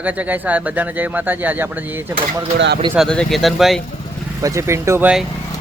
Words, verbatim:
છે ગાઈસ, આ બધાને જય માતાજી। આજે આપણે જઈએ છીએ ભમરગોડા, આપણી સાથે છે કેતનભાઈ, પછી પિન્ટુભાઈ,